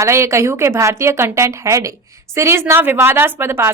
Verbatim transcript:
અલાએ કહ્યું કે ભારતીય કન્ટેન્ટ હેડે સિરીઝના વિવાદાસ્પદ